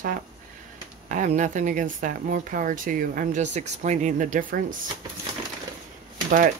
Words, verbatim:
top. I have nothing against that. More power to you. I'm just explaining the difference. But